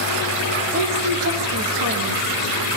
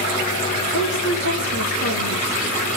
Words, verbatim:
Six switches installed.